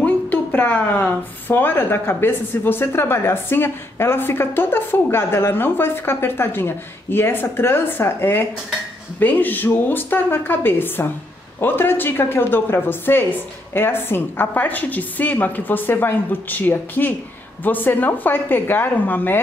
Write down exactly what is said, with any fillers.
muito para fora da cabeça. Se você trabalhar assim, ela fica toda folgada, ela não vai ficar apertadinha. E essa trança é bem justa na cabeça. Outra dica que eu dou para vocês é assim, a parte de cima que você vai embutir aqui, você não vai pegar uma mecha